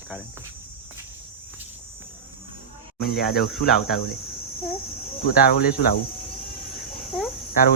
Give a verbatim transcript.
કારણ કે મને લે આ જાઉં શું લાવું તારું લે તું તારું લે શું લાવું